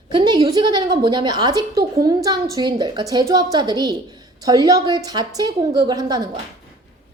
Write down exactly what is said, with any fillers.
근데 유지가 되는 건 뭐냐면 아직도 공장 주인들, 그러니까 제조업자들이 전력을 자체 공급을 한다는 거야.